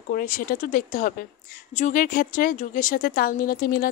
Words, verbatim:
করে সেটা তো দেখতে হবে। যুগের ক্ষেত্রে যুগের সাথে তাল মিলাতে মিলাতে